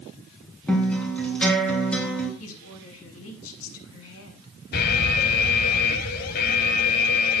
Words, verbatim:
He's ordered her leeches to her head.